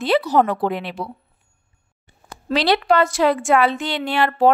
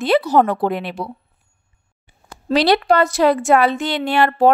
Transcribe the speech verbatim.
দিয়ে ঘন করে নেব। মিনিট পাঁচ ছয়েক জাল দিয়ে নেওয়ার পর